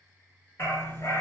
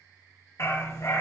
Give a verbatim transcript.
(no speech)